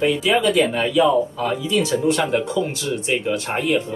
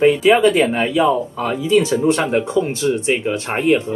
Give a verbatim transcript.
所以第二个点呢，要啊、呃、一定程度上的控制这个茶叶和